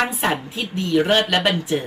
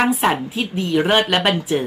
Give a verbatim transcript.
สร้างสรรค์ที่ดีเลิศและบันเจิด